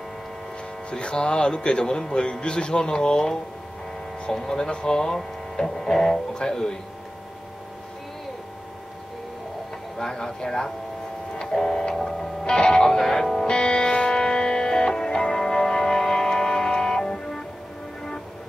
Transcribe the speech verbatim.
สวัสดีค่ะลูกเกดจากมอเตอร์เพลินดิสชอนนะครับของอะไรนะครับของใครเอ่ยร้านโอเคแล้วพร้อมนะ